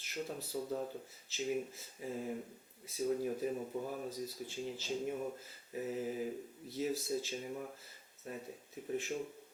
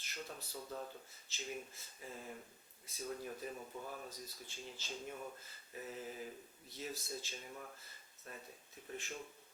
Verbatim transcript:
що там солдату, чи він е, сьогодні отримав погану звістку, чи ні, чи в нього е, є все, чи нема. Знаєте, ти прийшов,